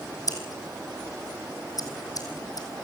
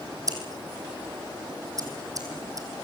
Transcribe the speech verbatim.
(no speech)